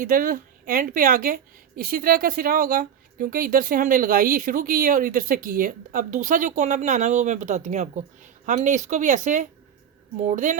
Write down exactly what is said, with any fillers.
इधर एंड पे आगे इसी तरह का सिरा होगा, क्योंकि इधर से हमने लगाई शुरू की है और इधर से की है। अब दूसरा जो कोना बनाना है वो मैं बताती हूँ आपको। हमने इसको भी ऐसे मोड़ देना